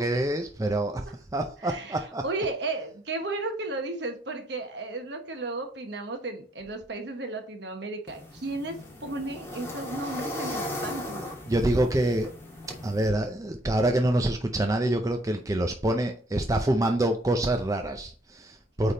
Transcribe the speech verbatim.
es, pero Oye, eh, qué bueno que lo dices, porque es lo que luego opinamos en, en los países de Latinoamérica. ¿Quién les pone esos nombres en los bancos? Yo digo que, a ver, que ahora que no nos escucha nadie, yo creo que el que los pone está fumando cosas raras. Porque